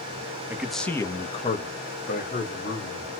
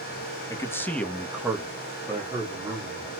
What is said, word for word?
I could see him in the cart, but I heard the rumor.